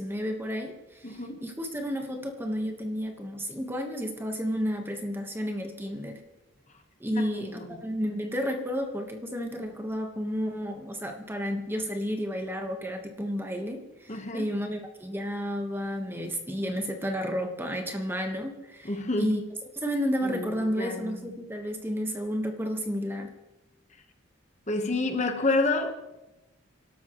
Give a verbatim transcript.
diecinueve por ahí. Uh-huh. Y justo era una foto cuando yo tenía como cinco años y estaba haciendo una presentación en el kinder. Y uh, me inventé recuerdo porque justamente recordaba cómo, o sea, para yo salir y bailar, porque era tipo un baile, uh-huh. mi mamá me maquillaba, me vestía, me hacía toda la ropa hecha a mano. Uh-huh. Y pues, justamente andaba recordando uh, eso, no sé si tal vez tienes algún recuerdo similar. Pues sí, me acuerdo